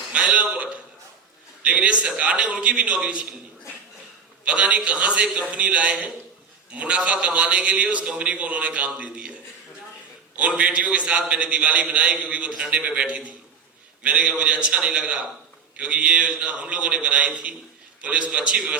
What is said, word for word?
महिलाओं को रखा था, लेकिन इस सरकार ने उनकी भी नौकरी छीन ली। पता नहीं कहां से कंपनी लाए हैं, मुनाफा कमाने के लिए उस कंपनी को उन्होंने काम दे दिया है। उन बेटियों के साथ मैंने दिवाली मनाई क्योंकि वो धरने पे बैठी थी। मैंने कहा मुझे अच्छा नहीं लग रहा क्योंकि ये योजना हम लोगों ने बनाई थी, पुलिस को अच्छी व्यवस्था